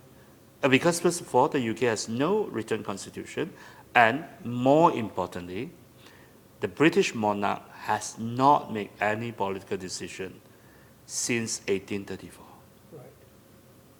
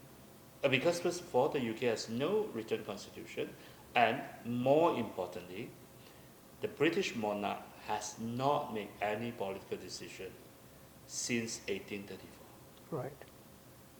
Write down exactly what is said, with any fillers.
Because first of all, the U K has no written constitution, and more importantly, the British monarch has not made any political decision since eighteen thirty-four. Right.